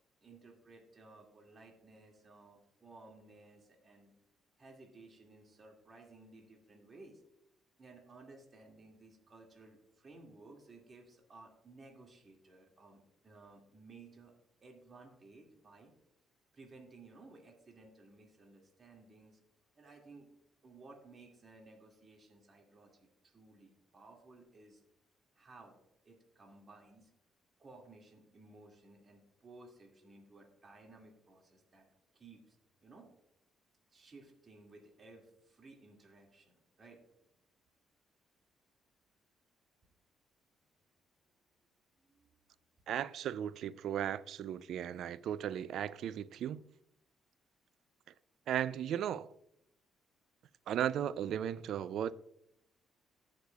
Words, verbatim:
interpret uh, politeness, uh, firmness, and hesitation in surprisingly different ways. And understanding these cultural frameworks uh, gives a negotiator um, a major advantage by preventing, you know, accidental misunderstandings. And I think what makes a negotiation psychology truly powerful is how it combines cognition, emotion, and perception into a dynamic process that keeps, you know, shifting with every interaction, right? Absolutely, bro, absolutely. And I totally agree with you. And you know, another element uh, worth